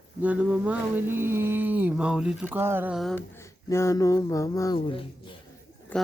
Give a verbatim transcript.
Dnyanoba Mauli Mauli Tukaram Dnyanoba Mauli